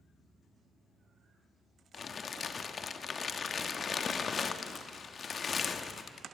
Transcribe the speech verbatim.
(no speech)